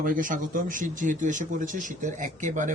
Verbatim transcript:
সবাইকে স্বাগতম। শীত যেহেতু এসে পড়েছে, শীতের একেবারে